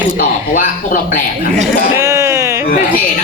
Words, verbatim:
ดูต่อเพราะว่าพวกเราแปลกนะโอเคนะ